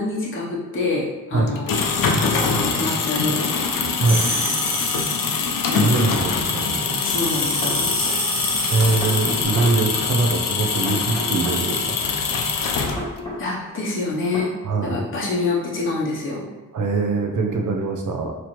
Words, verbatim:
何日か振って、あの、はい、なんで体がすごく難しいんですか？だですよね。だから場所によって違うんですよ。へえ、勉強になりました。